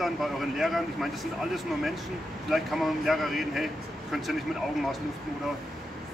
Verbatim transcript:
Bei euren Lehrern, ich meine, das sind alles nur Menschen. Vielleicht kann man mit dem Lehrer reden, hey, könnt ihr nicht mit Augenmaß lüften oder